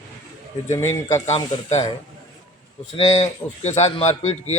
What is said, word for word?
जो ज़मीन का काम करता है, उसने उसके साथ मारपीट किया।